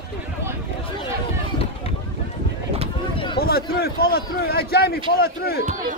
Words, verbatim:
Follow through, follow through. Hey, Jamie, follow through.